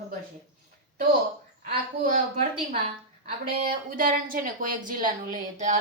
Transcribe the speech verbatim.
ખબર છે. તો આ ભરતીમાં આપણે ઉદાહરણ છે ને કોઈ એક જિલ્લાનું લઈએ તો